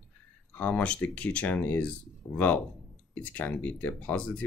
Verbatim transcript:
how much the keychain is, well, it can be the positive